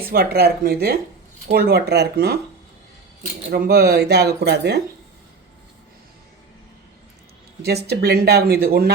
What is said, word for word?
Ice வாட்டராக இருக்கணும், இது gold வாட்டராக இருக்கணும், ரொம்ப இதாகக்கூடாது. ஜஸ்ட் பிளெண்ட் ஆகணும். இது ஒன்றா